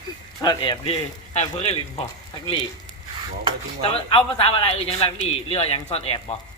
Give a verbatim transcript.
ตอนแอบดิให้เพื่อนลินบอกลักลี่แต่เอาภาษาอะไรเออยังลักลี่เรียกยังซ่อนแอบบอก